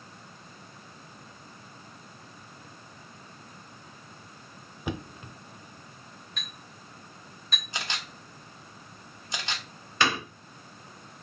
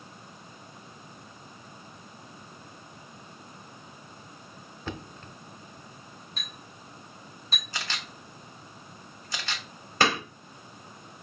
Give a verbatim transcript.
(no speech)